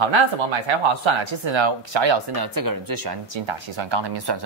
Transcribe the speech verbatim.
好，那怎么买才划算啊？其实呢，小易老师呢，这个人最喜欢精打细算，刚刚那边算算。